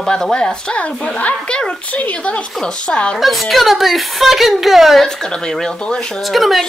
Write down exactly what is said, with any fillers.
By the way I sound, but I guarantee you that it's gonna sound. It's real. Gonna be fucking good. It's gonna be real delicious. It's gonna make